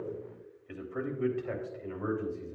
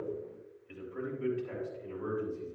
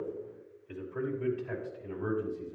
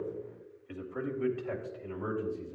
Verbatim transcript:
is a pretty good text in emergencies